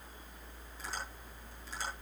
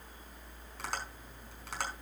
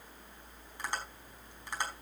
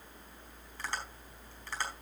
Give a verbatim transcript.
(no speech)